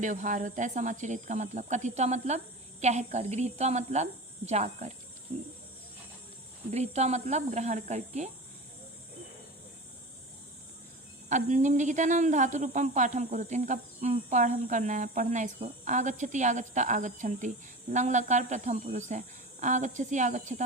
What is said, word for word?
व्यवहार होता है। समाचरित का मतलब, कथित्वा मतलब कहकर, गृहीत्वा मतलब जाकर, गृहीत्वा मतलब ग्रहण करके। निम्नलिखितानां धातु रूपम पाठम करोतु, इनका पाठन करना है, पढ़ना है इसको। आगच्छति, आगच्छता, आगच्छन्ति, लंग लकार प्रथम पुरुष है। आगच्छसि, आगच्छता